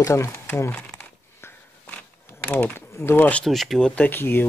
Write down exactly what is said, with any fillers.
Вот он, он. Вот, два штучки вот такие